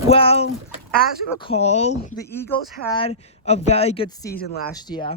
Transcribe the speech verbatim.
Well, as you recall, the Eagles had a very good season last year.